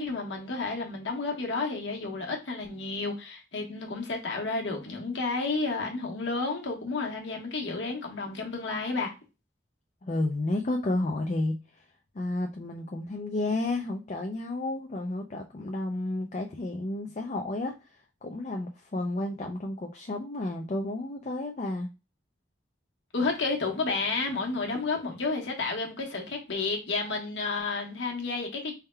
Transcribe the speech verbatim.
Nhưng mà mình có thể là mình đóng góp vô đó thì dù là ít hay là nhiều thì cũng sẽ tạo ra được những cái ảnh hưởng lớn. Tôi cũng muốn là tham gia mấy cái dự án cộng đồng trong tương lai á bà. Ừ, nếu có cơ hội thì à, tụi mình cùng tham gia, hỗ trợ nhau, rồi hỗ trợ cộng đồng, cải thiện xã hội á, cũng là một phần quan trọng trong cuộc sống mà tôi muốn hướng tới á bà. Tôi thích cái ý tưởng của bà, mỗi người đóng góp một chút thì sẽ tạo ra một cái sự khác biệt, và mình ờ, tham gia vào các cái